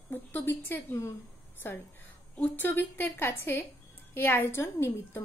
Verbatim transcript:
উচ্চবিত্তের sorry উচ্চবিত্তের কাছে এই আয়োজন নিমিত্ত